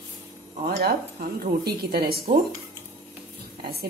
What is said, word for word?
और अब हम रोटी की तरह इसको ऐसे